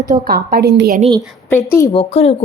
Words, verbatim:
కాపాడింది అని ప్రతి ఒక్కరూ